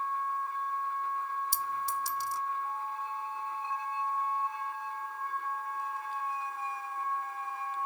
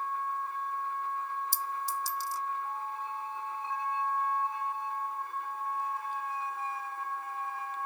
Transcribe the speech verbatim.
(no speech)